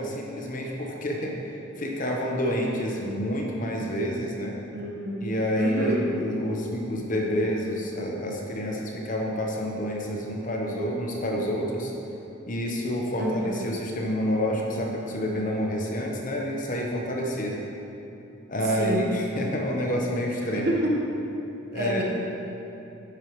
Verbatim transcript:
simplesmente porque ficavam doentes muito mais vezes, né? E aí os, os bebês, os, as crianças ficavam passando doenças uns para os outros, uns para os outros, e isso fortalecia o sistema imunológico, sabe? Se o bebê não morresse antes, né? Ele saía fortalecido. Aí é um negócio meio extremo. É.